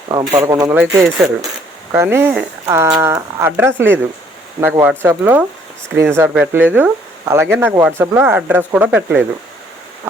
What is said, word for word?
పదకొండు వందలు అయితే వేశారు. కానీ అడ్రస్ లేదు నాకు, వాట్సాప్లో స్క్రీన్ షాట్ పెట్టలేదు, అలాగే నాకు వాట్సాప్లో అడ్రస్ కూడా పెట్టలేదు.